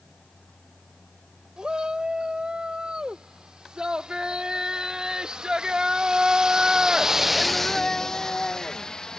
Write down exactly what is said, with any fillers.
Woo! Selfie sugar!